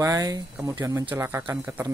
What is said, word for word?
kemudian mencelakakan keternakan